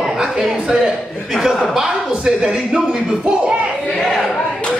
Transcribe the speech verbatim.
I can't even say that. Because the Bible says that he knew me before.